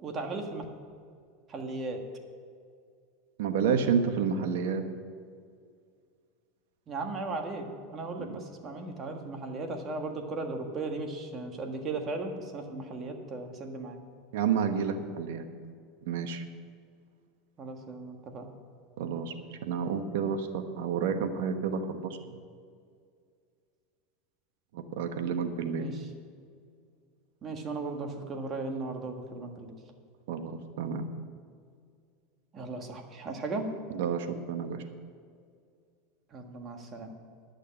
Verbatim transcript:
وتعمله في المحليات. ما بلاش انت في المحليات. يا عم عيب عليك، انا هقول لك بس اسمع مني، تعالى في المحليات عشان انا برضو الكرة الأوروبية دي مش مش قد كده فعلا، بس انا في المحليات هسد معاك. يا عم هجيلك محليات. ماشي. خلاص يلا اتفقنا. خلاص ماشي، انا هقوم كده بس هورايا كام حاجة كده خلصته وابقى اكلمك بالليل. ماشي ماشي، وانا برضو اشوف كده ورايا ايه النهارده وبكلمك بالليل. خلاص تمام. يلا يا صاحبي، عايز حاجة؟ لا شكرا يا باشا. يلا مع السلامة.